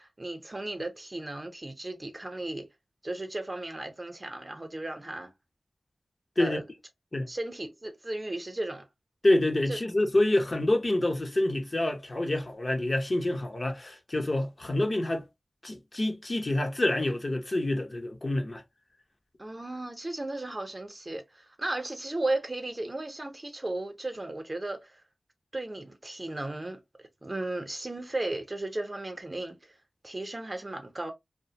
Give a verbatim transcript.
你从你的体能、体质、抵抗力，就是这方面来增强，然后就让他对对对对身体自自愈，是这种。对对对，其实所以很多病都是身体只要调节好了，你的心情好了，就说很多病它机机机体它自然有这个治愈的这个功能嘛。哦，这真的是好神奇。那而且其实我也可以理解，因为像踢球这种，我觉得对你体能、嗯，心肺就是这方面肯定提升还是蛮高。